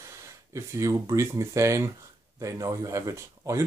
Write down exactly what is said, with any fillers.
If you breathe methane, they know you have it, or you